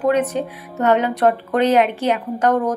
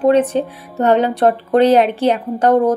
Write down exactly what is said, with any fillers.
পড়েছে, তো ভাবলাম চট করেই আর কি, এখন তাও রোদ